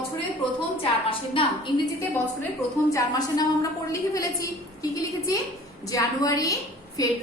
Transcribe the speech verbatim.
বছরের প্রথম চার মাসের নাম, ইংরেজিতে বছরের প্রথম চার মাসের নাম আমরা পড়ে লিখে ফেলেছি। কি কি লিখেছি? জানুয়ারি, ফেব্রুয়ারি,